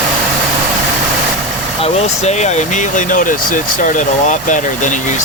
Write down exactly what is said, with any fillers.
I will say I immediately noticed it started a lot better than it used to.